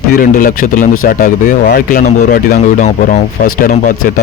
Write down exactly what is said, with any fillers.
இது ரெண்டு லட்சத்துலேருந்து ஸ்டார்ட் ஆகுது. வாழ்க்கையில் நம்ம ஒரு வாட்டி தாங்க வீடு வாங்க போகிறோம். ஃபர்ஸ்ட் இடம் பார்த்து செட்